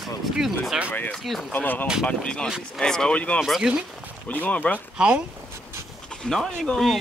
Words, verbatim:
Excuse me, sir. Right here. Excuse me. Hold on, hold on, partner. Where you going? Hey, bro, where you going, bro? Excuse me? Where you going, bro? Home? No, I ain't going home.